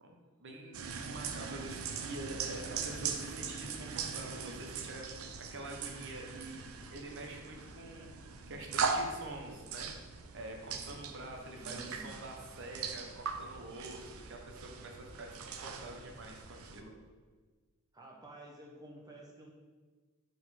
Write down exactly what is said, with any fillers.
Então, bem macabre e a pessoa se sente desconfortável, você sente aquela agonia e ele mexe muito com questões de sons, né? É, cortando o braço, ele faz o som da serra, cortando o osso, que a pessoa começa a ficar desconfortável demais com aquilo. Rapaz, eu confesso que eu